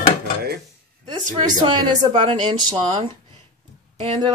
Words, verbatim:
Okay. This first one here is about an inch long, and they're